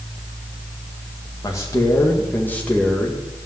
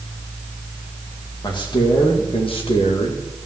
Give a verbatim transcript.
I stared and stared